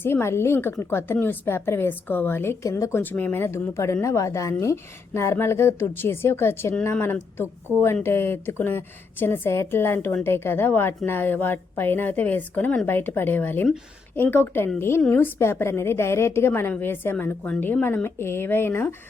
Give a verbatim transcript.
మళ్ళీ ఇంకొక కొత్త న్యూస్ పేపర్ వేసుకోవాలి. కింద కొంచెం ఏమైనా దుమ్ము పడున్నా దాన్ని నార్మల్గా తుడిచేసి ఒక చిన్న మనం తొక్కు అంటే ఎత్తుకునే చిన్న సేటలు లాంటివి ఉంటాయి కదా, వాటిని వాటి పైన అయితే వేసుకొని మనం బయట పడేయాలి. ఇంకొకటి అండి, న్యూస్ పేపర్ అనేది డైరెక్ట్గా మనం వేసామనుకోండి, మనం ఏవైనా